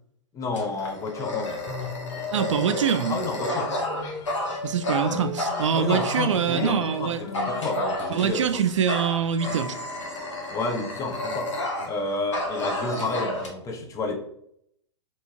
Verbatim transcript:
Non, voiture, non. Ah, pas voiture. Ah non, voiture. Ça, je parlais en train. En voiture, euh, non, en, vo en voiture, tu le fais en huit heures. Ouais, huit heures, euh, et l'avion, pareil, n'empêche, tu vois, les